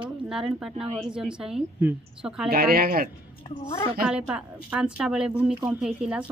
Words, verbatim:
नारायणपाटना हरिजन साई सकाळे सकाळे पांचटा बेले भूमिकंप होता।